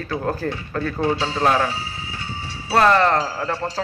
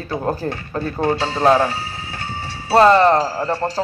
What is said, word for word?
Itu, oke, pergi ke hutan terlarang. Wah, ada pocong